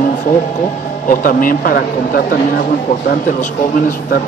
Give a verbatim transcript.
un foco, o también para contar también algo importante, los jóvenes